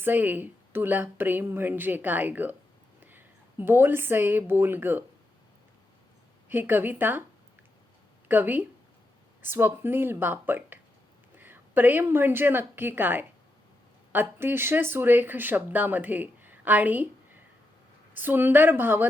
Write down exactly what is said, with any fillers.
से तुला प्रेम म्हणजे काय ग. बोल सये बोल ग. ही कविता कवी स्वप्नील बापट. प्रेम म्हणजे नक्की काय, अतिशय सुरेख शब्दामध्ये आणि सुंदर भावना